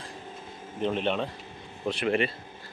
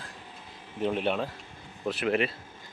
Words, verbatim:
ഇതിനുള്ളിലാണ് കുറച്ച് പേര്